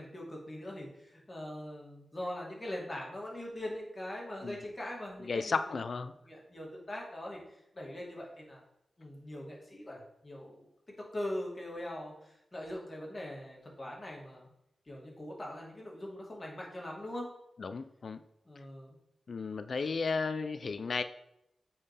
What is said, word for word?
tiêu cực đi nữa thì, ờ, do là những cái nền tảng nó vẫn ưu tiên những cái mà gây Ừm, tranh cãi mà, những gây cái sốc mà phải hông? nghiện nhiều tương tác đó thì đẩy lên như vậy nên là, ừm, nhiều nghệ sĩ và nhiều TikToker, K-O-L lợi dụng cái vấn đề thuật toán này mà, kiểu như, cố tạo ra những cái nội dung nó không lành mạnh cho lắm, đúng không? Đúng, ừm. Ờ. Ừm, mình thấy, a, hiện nay